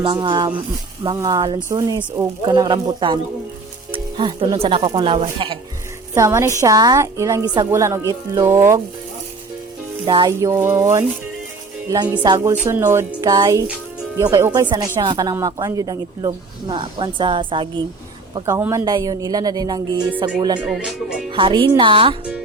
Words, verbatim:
mga mga lansunis o kanang rambutan. Ha, tunod sa nako kong laway. Sama na siya, ilang gisagulan og itlog, dayon, ilang gisagol sunod kay di okay-okay sana siya nga kanang makuan jud ang itlog na kuan sa saging. Pagkahuman dayon, ilan na din ang gisagulan og harina.